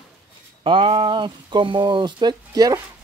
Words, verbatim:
Ah, como usted quiera.